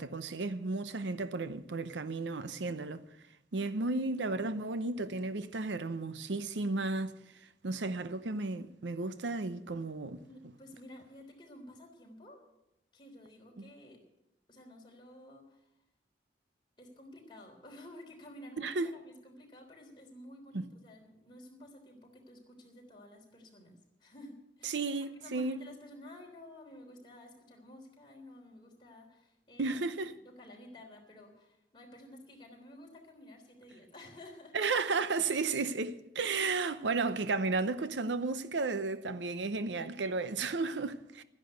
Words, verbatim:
te consigues mucha gente por el, por el camino haciéndolo. Y es muy, la verdad es muy bonito, tiene vistas hermosísimas, no sé, es algo que me, me gusta y como... Pues mira, fíjate que es un pasatiempo que yo digo que, o sea, no solo es complicado, porque caminar mucho para mí es complicado, pero es, es muy bonito, o sea, no es un pasatiempo que tú escuches de todas las personas. Sí, Porque normalmente sí. las personas, ay no, a mí me gusta escuchar música, ay no, a mí me gusta eh, tocar la guitarra, pero no hay personas que digan, a mí me gusta caminar siete días. Sí, sí, sí. Bueno, aunque caminando escuchando música de- de- también es genial que lo he hecho.